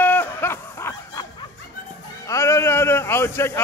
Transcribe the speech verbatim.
I don't know. I don't know. I'll check.